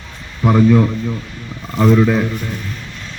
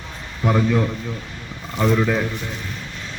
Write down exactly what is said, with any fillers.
പറഞ്ഞു അവരുടെ